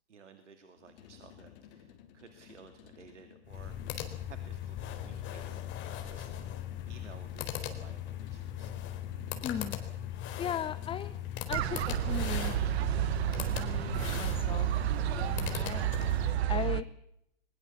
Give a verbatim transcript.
you know, individuals like yourself that could feel intimidated or have difficulty email would be one of my opinions. Mm. Yeah, I I could definitely see myself doing that. I